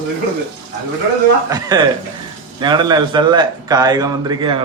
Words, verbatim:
ഞങ്ങളുടെ നെൽസണിലെ കായിക മന്ത്രിക്ക് ഞങ്ങൾ